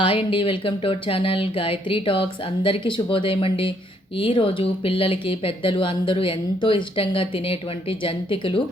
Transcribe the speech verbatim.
Hi అండి, welcome to our channel Gayatri talks. అందరికీ శుభోదయం అండి. ఈరోజు పిల్లలకి పెద్దలు అందరూ ఎంతో ఇష్టంగా తినేటువంటి జంతికలు